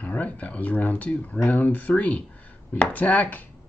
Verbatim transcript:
All right, that was round two. Round three, we attack